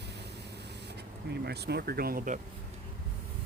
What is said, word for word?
Need my smoker going a little bit.